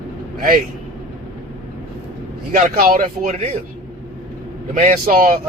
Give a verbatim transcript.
hey, you got to call that for what it is. The man saw